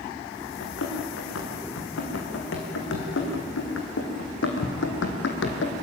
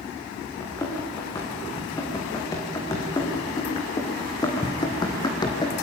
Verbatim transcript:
(no speech)